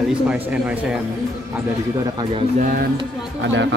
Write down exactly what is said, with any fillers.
List Wise and Wise and ada di situ, ada Kak Galzan, ada Kak